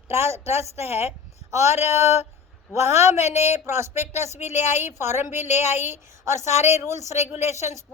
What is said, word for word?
trust है, और वहाँ मैंने प्रॉस्पेक्टस भी ले आई, फॉर्म भी ले आई और सारे रूल्स रेगुलेशंस